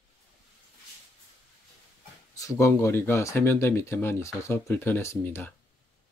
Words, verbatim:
수건거리가 세면대 밑에만 있어서 불편했습니다.